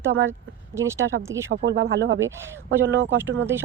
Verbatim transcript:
তো আমার জিনিসটা সব দিকে সফল বা ভালো হবে, ওই জন্য কষ্টের মধ্যেই